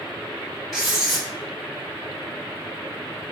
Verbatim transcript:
(no speech)